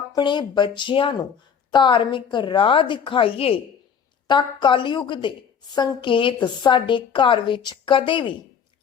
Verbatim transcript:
ਆਪਣੇ ਬੱਚਿਆਂ ਨੂੰ ਧਾਰਮਿਕ ਰਾਹ ਦਿਖਾਈਏ ਤਾਂ ਕਲਯੁਗ ਦੇ ਸੰਕੇਤ ਸਾਡੇ ਘਰ ਵਿੱਚ ਕਦੇ ਵੀ